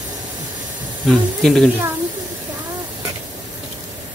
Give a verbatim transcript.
ம் கிண்டு கிண்டு